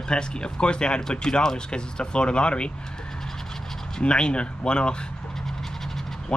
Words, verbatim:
pesky. Of course they had to put two dollars because it's the Florida lottery. Niner, one off.